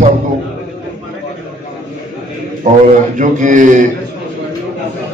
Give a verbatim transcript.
को और जो कि